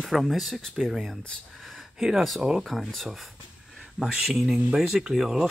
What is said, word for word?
from his experience. He does all kinds of machining, basically all of